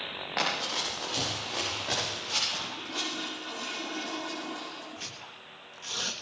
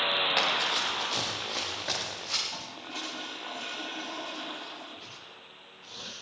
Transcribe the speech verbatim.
(no speech)